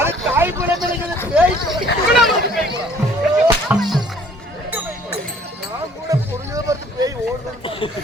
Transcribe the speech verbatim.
தாய் குலம் பேய் நான் கூட பொருள் பார்த்து பேய் ஓடுதான்